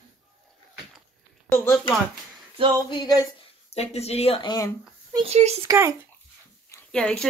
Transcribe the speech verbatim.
Lip balm. So hopefully you guys like this video and make sure to subscribe. Yeah, make sure